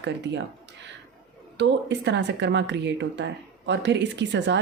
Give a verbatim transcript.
कर दिया। तो इस तरह से कर्मा क्रिएट होता है और फिर इसकी सज़ा